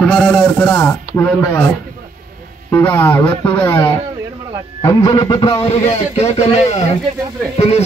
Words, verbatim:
ಕುಮಾರಣ್ಣವರು ಕೂಡ ಈ ಒಂದು ಈಗ ಒತ್ತಿಗೆ ಅಂಜಲಿ ಪುತ್ರ ಅವರಿಗೆ ಕೇಕ್ ಅನ್ನು